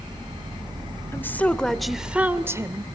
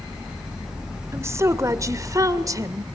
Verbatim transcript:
I'm so glad you found him.